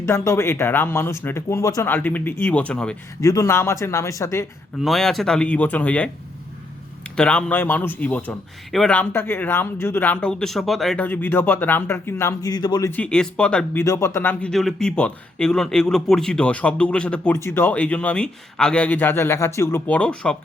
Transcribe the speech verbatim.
সিদ্ধান্ত হবে এটা, রাম মানুষ নয়, এটা কোন বচন? আলটিমেটলি ই বচন হবে, যেহেতু নাম আছে, নামের সাথে নয় আছে, তাহলে ই বচন হয়ে যায়। তো রাম নয় মানুষ ই বচন। এবার রামটাকে, রাম যেহেতু রামটা উদ্দেশ্য পদ আর এটা হচ্ছে বিধপদ, রামটার কি নাম কি দিতে বলেছি? এস পদ, আর বিধপদটার নাম কি দিতে বলে? পি পদ। এগুলো এগুলো পরিচিত হও, শব্দগুলোর সাথে পরিচিত হও, এই জন্য আমি আগে আগে যা যা লেখাচ্ছি ওগুলো পড়ো, সব